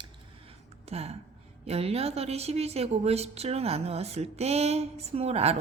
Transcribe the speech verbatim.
자, 열여덟이 십이 제곱을 십칠로 나누었을 때 스몰 r로